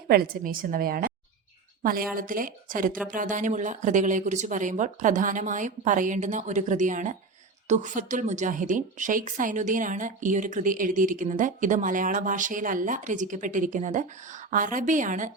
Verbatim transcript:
വെളിച്ചം വീശുന്നവയാണ്. മലയാളത്തിലെ ചരിത്ര പ്രാധാന്യമുള്ള കൃതികളെക്കുറിച്ച് പറയുമ്പോൾ പ്രധാനമായും പറയേണ്ടുന്ന ഒരു കൃതിയാണ് തുഹ്ഫത്തുൽ മുജാഹിദീൻ. ഷെയ്ഖ് സൈനുദ്ദീൻ ആണ് ഈ ഒരു കൃതി എഴുതിയിരിക്കുന്നത്. ഇത് മലയാള ഭാഷയിലല്ല രചിക്കപ്പെട്ടിരിക്കുന്നത്, അറബിയാണ്